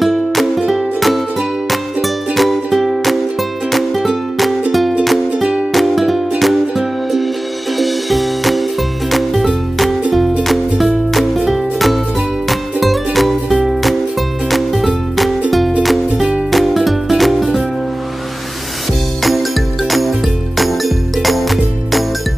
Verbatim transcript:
(no speech)